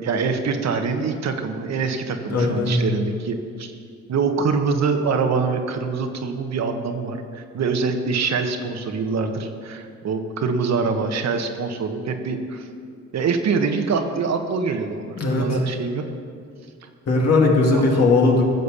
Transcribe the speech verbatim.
Yani F bir tarihinin ilk takımı, en eski takımı şu an Aynen öyle. içlerindeki. Ve o kırmızı arabanın ve kırmızı tulumun bir anlamı var. Ve özellikle Shell sponsoru yıllardır. O kırmızı araba, Shell sponsorluk hep bir... Ya F bir deyince ilk aklı, aklı o geliyor. Onların. O kadar Evet. şeyim yok. Ferrari gözü bir havalı